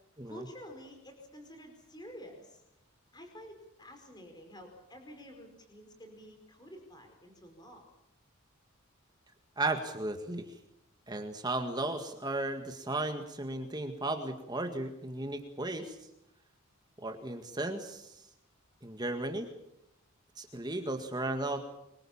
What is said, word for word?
Mhm. Culturally, it's considered serious. I find it fascinating how everyday routines can be codified into law. Absolutely. And some laws are designed to maintain public order in unique ways. For instance, in Germany, it's illegal to run out